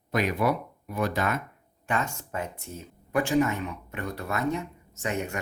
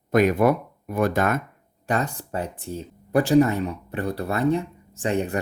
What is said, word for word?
пиво, вода та спеції. Починаємо приготування. Все як завжди.